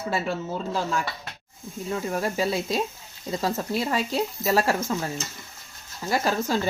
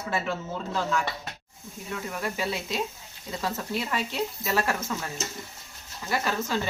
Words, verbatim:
ನೋಡೋಣ ಒಂದು ಮೂರರಿಂದ ಒಂದು ನಾಲ್ಕು ಇಲ್ಲಿ ನೋಡ್ರಿ ಇವಾಗ ಬೆಲ್ಲ ಐತೆ ಇದಕ್ಕೆ ಒಂದು ಸ್ವಲ್ಪ ನೀರು ಹಾಕಿ ಬೆಲ್ಲ ಕರಗಿಸ್ಕೊಂಬ ನೀನು ಹಂಗೆ ಕರಗಿಸ್ಕೊಂಡ್ರಿ